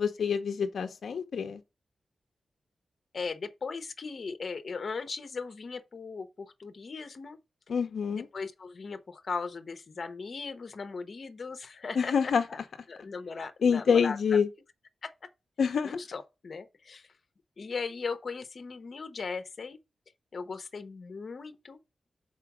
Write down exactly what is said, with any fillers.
Você ia visitar sempre? É, depois que, eh, eu antes eu vinha por por turismo, Uhum. depois eu vinha por causa desses amigos, namoridos, namora namorados, Entendi. amigos, um só, né. E aí eu conheci Ne New Jersey, eu gostei muito,